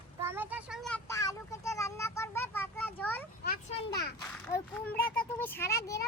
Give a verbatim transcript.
টমেটোর সঙ্গে একটা আলু কেটে রান্না করবে, পাতলা ঝোল, অ্যাকশন দা। ওই কুমড়াটা তুমি সারা